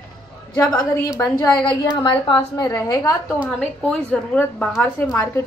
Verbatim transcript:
जब अगर ये बन जाएगा, ये हमारे पास में रहेगा, तो हमें कोई ज़रूरत बाहर से मार्केट